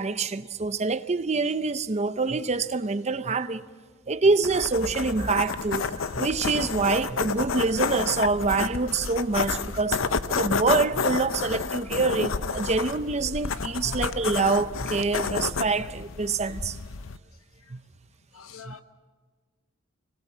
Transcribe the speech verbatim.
direction. So, selective hearing is not only just a mental habit, it is a social impact too, which is why good listeners are valued so much because in a world full of selective hearing, a genuine listening feels like a love, care, respect, and presence.